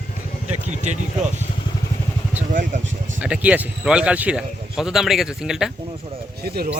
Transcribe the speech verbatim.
এটা কি teddy cross, royal কালশিরা। এটা কি আছে? রয়্যাল কালশিরা। কত দাম রেখেছো সিঙ্গেলটা? পনেরোশো টাকা।